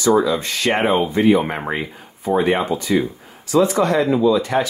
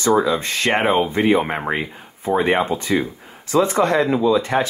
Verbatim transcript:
sort of shadow video memory for the Apple two. So let's go ahead and we'll attach